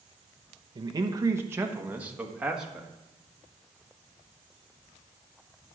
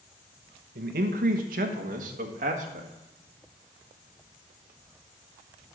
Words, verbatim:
an increased gentleness of aspect.